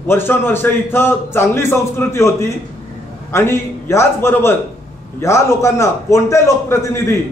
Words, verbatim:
वर्षानुवर्ष इथं चांगली संस्कृती होती आणि याच बरोबर या लोकांना कोणते लोकप्रतिनिधी